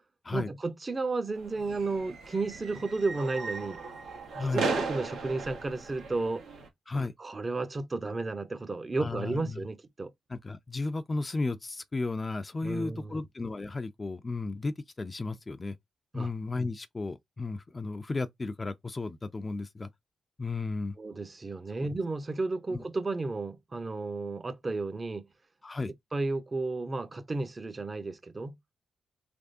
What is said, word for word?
なんかはい。こっち側は全然あの、気にするほどでもないのに、はい。初めての職人さんからすると、はい。これはちょっとダメだなってことよくありああ、ますよね、きっと。なんか重箱の隅をつつくような、そうういうところっーん。ていうのはやはりこう、うん、出てきたりしますよね。うあ。ん、毎日こう、うん、あの、触れ合っているからこそだと思うんですが。うーん。そうですよね。でそうです。も先ほどこうん。う言葉にもあの、あったように、はい。失敗をこう、まあ、糧にするじゃないですけど